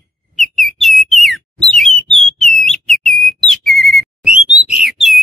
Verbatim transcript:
(no speech)